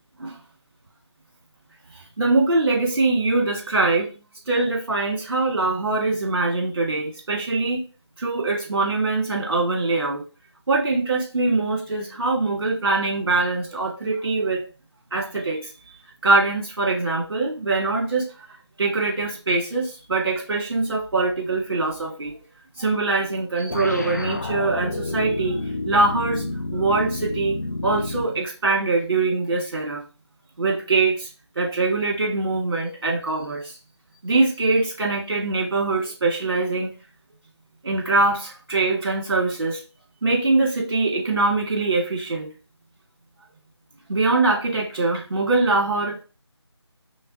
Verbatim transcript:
The Mughal legacy you describe still defines how Lahore is imagined today, especially through its monuments and urban layout. What interests me most is how Mughal planning balanced authority with aesthetics. Gardens, for example, were not just decorative spaces but expressions of political philosophy, symbolizing control over nature and society. Lahore's walled city also expanded during this era with gates that regulated movement and commerce. These gates connected neighborhoods specializing in crafts, trades, and services, making the city economically efficient. Beyond architecture, Mughal Lahore